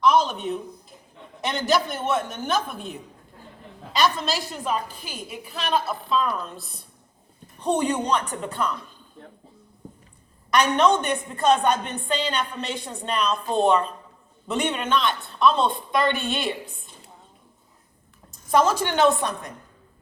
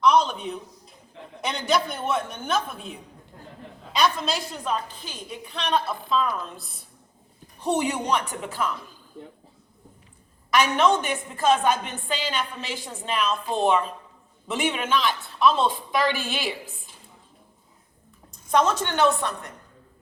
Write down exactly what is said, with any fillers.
all of you, and it definitely wasn't enough of you. Affirmations are key. It kind of affirms who you want to become. Yep. I know this because I've been saying affirmations now for, believe it or not, almost thirty years. So I want you to know something.